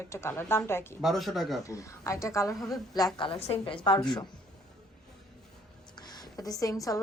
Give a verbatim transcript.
একটা কালার, দামটা কি? বারোশো টাকা আপু। আর একটা কালার হবে ব্ল্যাক কালার, সেম প্রাইস বারোশো। এতে সেম